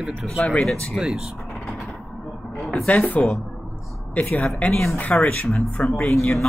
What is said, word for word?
Shall I read it to you? Please. Therefore, if you have any encouragement from being united